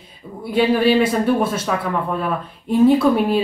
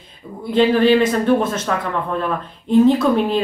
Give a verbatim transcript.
jedno vrijeme sam dugo sa štakama hodala i niko mi nije